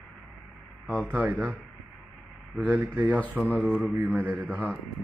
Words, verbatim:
altı ayda özellikle yaz sonuna doğru büyümeleri daha